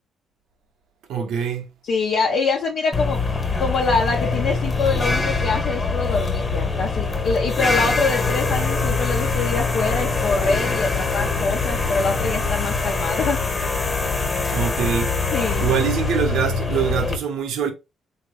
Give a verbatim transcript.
Ok. Sí, ya, ella se mira como, como la, la que tiene cinco y lo único que hace es puro dormir ya, casi. Y, pero la otra de tres años siempre le gusta ir afuera y correr y atrapar cosas, pero la otra ya está más calmada. Ok. Sí. Igual dicen que los gastos, los gatos son muy sol